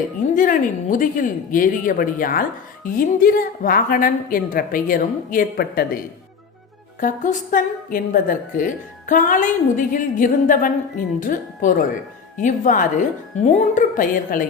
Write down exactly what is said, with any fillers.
இந்திரனின் முதுகில் ஏறியபடியால் இந்திர வாகனன் என்ற பெயரும் ஏற்பட்டது. ககுஸ்தன் என்பதற்கு காளை முதுகில் இருந்தவன் என்று பொருள். இவ்வாறு மூன்று பெயர்களை